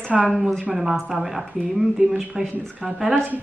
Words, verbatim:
In Tagen muss ich meine Masterarbeit abgeben. Dementsprechend ist gerade relativ